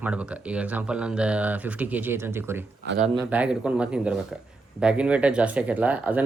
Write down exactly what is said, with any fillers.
ಮಾಡ್ಬೇಕು. ಈಗ ಎಕ್ಸಾಂಪಲ್ ನಂದು ಫಿಫ್ಟಿ ಕೆ ಜಿ ಐತೆ ಅಂತ ತಿಳ್ಕೊರಿ, ಅದಾದ್ಮೇಲೆ ಬ್ಯಾಗ್ ಹಿಡ್ಕೊಂಡು ಮತ್ತೆ ನಿಂದಿರ್ಬೇಕು. ಬ್ಯಾಗಿನ ವೇಟ್ ಜಾಸ್ತಿ ಆಕೈತಲ್ಲ ಅದನ್ನು